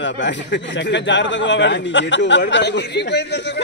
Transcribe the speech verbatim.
చక్కగా జాగ్రత్తగా ఎటు